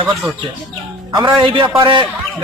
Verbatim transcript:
করছে। আমরা এই ব্যাপারে